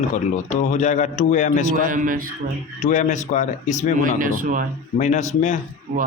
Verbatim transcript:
कर लो तो हो जाएगा to M square to M square इसमें गुना करो माइनस में